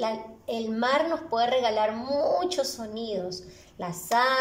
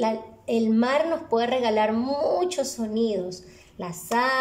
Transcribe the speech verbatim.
La, el mar nos puede regalar muchos sonidos, las aves,